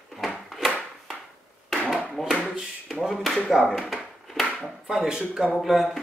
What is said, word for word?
No, może być, może być ciekawie. No, fajnie, szybka w ogóle.